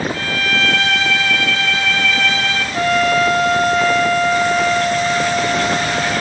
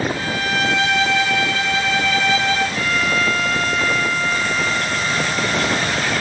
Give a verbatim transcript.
(no speech)